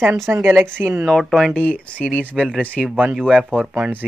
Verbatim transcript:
Samsung Galaxy Note twenty series will receive One U I four point oh